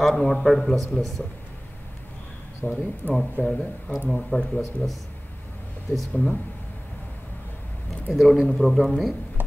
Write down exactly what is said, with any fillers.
or Notepad plus plus, sorry Notepad or Notepad plus plus తీసుకున్నా. ఇందులో నేను ప్రోగ్రామ్ని